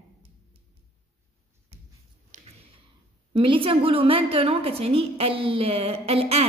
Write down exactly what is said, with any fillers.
ملي تنقولوا maintenant كتعني الان.